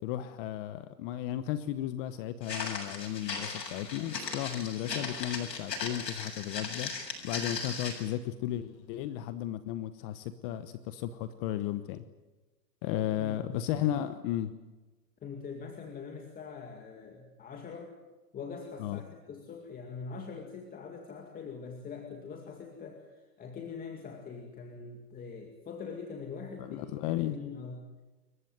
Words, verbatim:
يروح يعني ما كانش في دروس بقى ساعتها يعني على ايام المدرسه بتاعتنا، تروح المدرسه بتنام لك ساعتين تصحى تتغدى، بعد ما تقعد تذاكر طول الليل لحد ما تنام وتصحى ستة ستة الصبح وتكرر اليوم تاني. آه بس احنا امم كنت مثلا بنام الساعة عشرة وأجي أصحى الساعة اه ستة الصبح، يعني من عشرة لستة عدد ساعات حلو، بس لأ كنت بصحى ستة أكني نايم ساعتين. كان الفترة دي كان الواحد بي صغيرين. اه